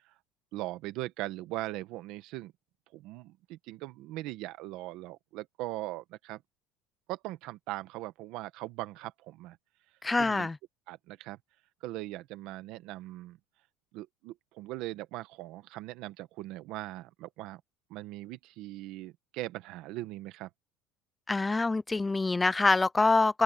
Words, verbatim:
หล่อไปด้วยกันหรือว่าอะไรพวกนี้ซึ่งผมที่จริงก็ไม่ได้อยากหล่อหรอกแล้วก็นะครับก็ต้องทำตามเขาอะเพราะว่าเขาบังคับผมอะซึ่ค่ะงมันอึดอัดนะครับก็เลยอยากจะมาแนะนำหรือหรือผมก็เลยแบบว่าขอคำแนะนำจากคุณหน่อยว่าแบบว่ามันมีวิธีแก้ปัญหาเรื่องนี้ไหมครับอาเอาจริงๆมีนะคะแล้วก็ก็